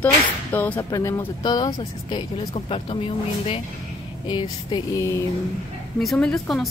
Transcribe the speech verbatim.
gustos, todos aprendemos de todos, así es que yo les comparto mi humilde, este, y mis humildes conocimientos.